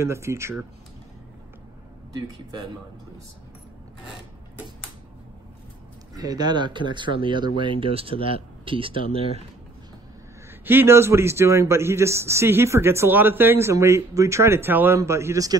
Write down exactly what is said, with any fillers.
in the future. Do keep that in mind, please. Okay, that uh, connects around the other way and goes to that piece down there. He knows what he's doing, but he just, see, he forgets a lot of things, and we, we try to tell him, but he just gets